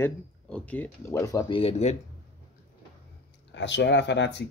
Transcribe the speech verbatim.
red, ok, wèl frappe red red. Aswa la fanatique